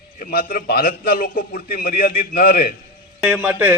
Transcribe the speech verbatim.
એ માત્ર ભારતના લોકો પૂરતી મર્યાદિત ન રહે એ માટે